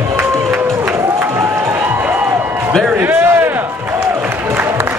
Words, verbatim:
Very excited.